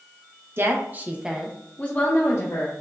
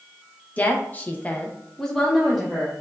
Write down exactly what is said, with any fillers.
Death, she said, was well known to her.